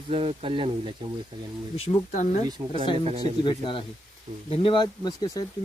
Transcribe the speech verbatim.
कल्याण होईल याच्यामुळे सगळ्यांमुळे विषमुक्त अन्न रसायनमुक्त शेती भेटणार आहे. धन्यवाद मस्के साहेब.